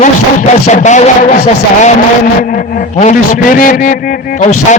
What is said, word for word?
Usap ka sa bawat isa sa amin, Holy Spirit, kausap